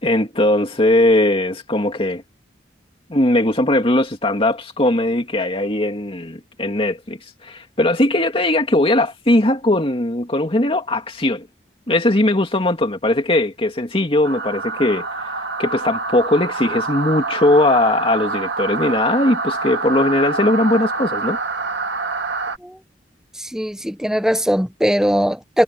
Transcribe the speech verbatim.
Entonces, como que me gustan, por ejemplo, los stand-ups comedy que hay ahí en, en Netflix. Pero así que yo te diga que voy a la fija con, con un género acción. Ese sí me gusta un montón. Me parece que, que es sencillo, me parece que, que pues tampoco le exiges mucho a, a los directores ni nada y pues que por lo general se logran buenas cosas, ¿no? Sí, sí, tienes razón, pero ¿te